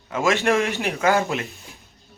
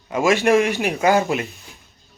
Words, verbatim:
वैष्णवी वैष्णवी काय हरपले